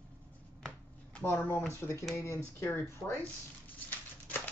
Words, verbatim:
Modern moments for the Canadiens, Carey Price.